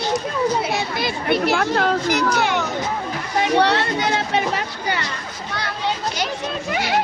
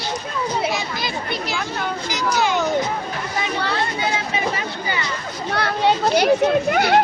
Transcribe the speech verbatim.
perbacca.